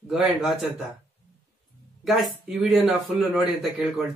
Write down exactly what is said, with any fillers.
Go and watch ಅಂತ. Guys, ಈ ವಿಡಿಯೋನ ಫುಲ್ ನೋಡಿ ಅಂತ ಕೇಳ್ಕೊಳ್ತೀನಿ.